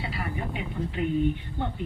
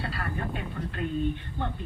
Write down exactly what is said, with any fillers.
ประธานยศเป็นพลตรีเมื่อปี